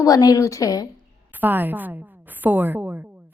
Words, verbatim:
બનેલું છે. five, four,